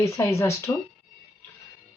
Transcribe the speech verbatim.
ಈ ಸೈಜ್ ಅಷ್ಟು